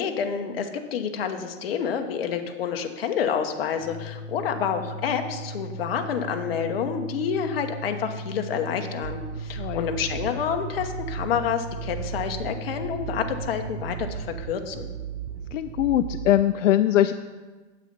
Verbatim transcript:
Denn es gibt digitale Systeme wie elektronische Pendelausweise oder aber auch Apps zu Warenanmeldungen, die halt einfach vieles erleichtern. Und Toll. im Schengen-Raum testen Kameras die Kennzeichen erkennen, um Wartezeiten weiter zu verkürzen. Das klingt gut. Ähm, können solche